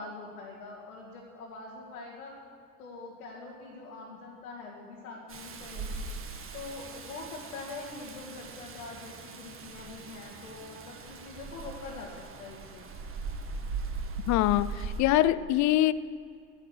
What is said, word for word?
सवाल उठाएगा और जब आवाज़ उठाएगा तो कह लो कि जो आम जनता है वो भी साथ में ही चलेगी। तो हो सकता है कि जो भ्रष्टाचार जैसी कुरीतियाँ भी हैं तो मतलब इस चीज़ों को रोका जा सकता है इससे। हाँ, यार ये